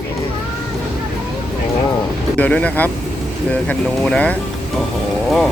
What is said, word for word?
โอ้เจอด้วยนะครับเจอแคนูนะโอ้โห